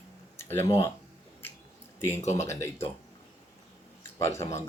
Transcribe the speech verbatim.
Alam mo, tingin ko maganda ito para sa mga